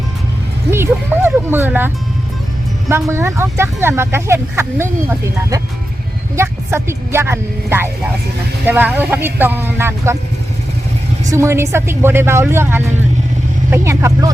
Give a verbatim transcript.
มีทุกมือทุกมือละบางมือท่านออกจากเขื่อนมาก็เห็นขันนึ่งมาสินะแบบยักษ์สติ๊กยักษ์อันใดแล้วสินะแต่ว่าเออถ้าพี่ตรงนั้นก่อนซูมือนี้สติ๊กโบได้เบาเรื่องอันไปเห็นขับรถ